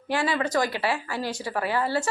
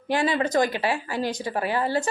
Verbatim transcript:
ഞാൻ ഇവിടെ ചോദിക്കട്ടെ, അന്വേഷിച്ചിട്ട് പറയാം. അല്ല